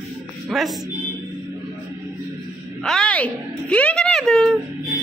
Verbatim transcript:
बस ओए की करे तू